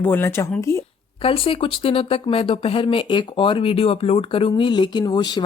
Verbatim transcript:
बोलना चाहूंगी। कल से कुछ दिनों तक मैं दोपहर में एक और वीडियो अपलोड करूंगी, लेकिन वो शिवा